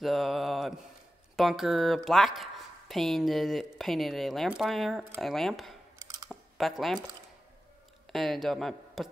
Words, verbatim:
the bunker black, painted painted a lamp iron, a lamp, back lamp, and um, I put